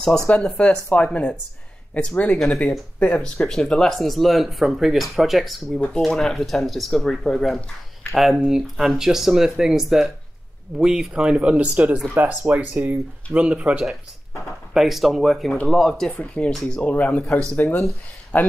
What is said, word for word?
So I'll spend the first five minutes. It's really going to be a bit of a description of the lessons learned from previous projects. We were born out of the TENS Discovery Programme, um, and just some of the things that we've kind of understood as the best way to run the project based on working with a lot of different communities all around the coast of England. And